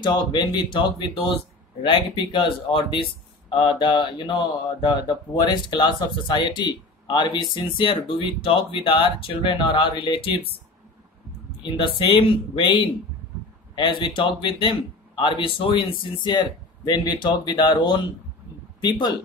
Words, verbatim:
talk when we talk with those rag pickers or this uh, the you know the the poorest class of society, are we sincere? Do we talk with our children or our relatives in the same vein as we talk with them? Are we so insincere when we talk with our own people?